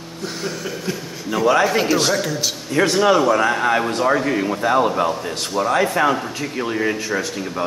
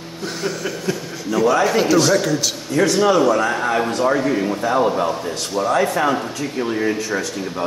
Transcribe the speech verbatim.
No, what I think the is, records. Here's another one. I, I was arguing with Al about this. What I found particularly interesting about